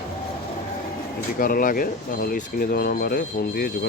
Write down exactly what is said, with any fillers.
যদি কারো লাগে তাহলে স্ক্রিনে দেওয়া নাম্বারে ফোন দিয়ে যোগাযোগ